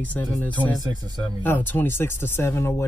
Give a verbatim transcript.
Seven to twenty-six to seven. Oh, twenty-six to seven or what.